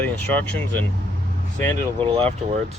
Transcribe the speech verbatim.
The instructions and sand it a little afterwards.